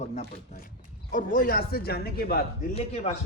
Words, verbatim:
भागना पड़ता है। और वो यहाँ से जाने के बाद दिल्ली के